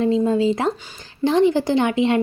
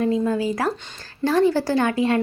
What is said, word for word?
ನಿಮ್ಮ ವೇದ. ನಾನಿವತ್ತು ನಾಟಿ ಹಣ್ಣು